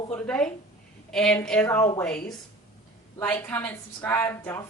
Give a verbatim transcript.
for today. And as always, like, comment, subscribe. Don't